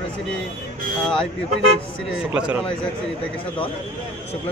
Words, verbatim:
sini I P P ini sini fertilizer sini pakai sadon.